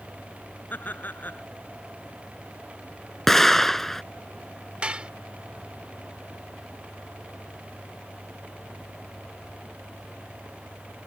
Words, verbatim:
(no speech)